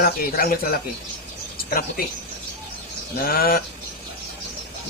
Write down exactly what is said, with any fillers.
lalaki, darang milk sa lalaki. Karang puti. Na